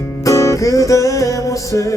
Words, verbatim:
그대의 모습